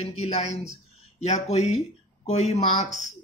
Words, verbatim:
इनकी लाइंस या कोई कोई मार्क्स